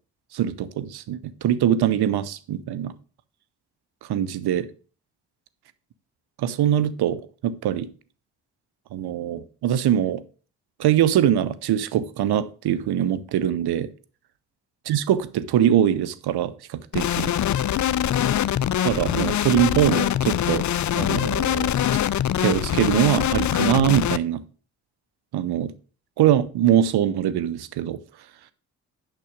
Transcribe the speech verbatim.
するとこですね。鳥と豚見れますみたいな感じで。がそうなると、やっぱり、あの、私も開業するなら中四国かなっていうふうに思ってるんで、中四国って鳥多いですから、比較的。ただ、鳥の方をちょっと、あの、手をつけるのはありかな、みたいな。あの、これは妄想のレベルですけど、